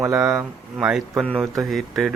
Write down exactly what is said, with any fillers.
मला माहीत पण नव्हतं हे ट्रेड